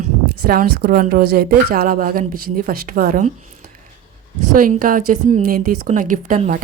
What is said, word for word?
శ్రావణ శుక్రవారం రోజు అయితే చాలా బాగా అనిపించింది ఫస్ట్ వారం. సో ఇంకా వచ్చేసి నేను తీసుకున్న గిఫ్ట్ అనమాట.